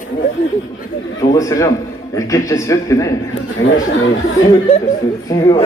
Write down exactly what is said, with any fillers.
Жолдас сержан, эркекче сүйөт экен, э? Сүйөт, сүйөт.